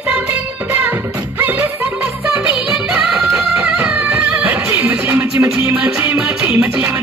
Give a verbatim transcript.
చీమ చీమ చీమ చీమ చీమ చీమ చీమ